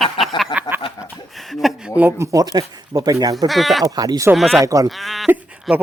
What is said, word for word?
งบหมดบ่เป็นหยังเพิ่นเพิ่นจะเอาผ่านอีส้มมาใส่ก่อน